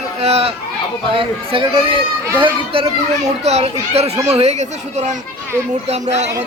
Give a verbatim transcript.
secretary যাই হোক ইফতারের পূর্ব মুহূর্ত আর ইফতারের সময় হয়ে গেছে, সুতরাং এই মুহূর্তে আমরা আমাদের